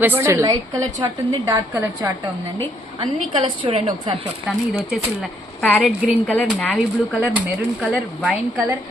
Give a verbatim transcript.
Light colour chart ఉంది, dark colour chart ఉందండి. అన్ని కలర్స్ చూడండి ఒకసారి చెప్తాను. ఇది వచ్చేసి parrot green colour, navy blue colour, maroon colour, wine colour,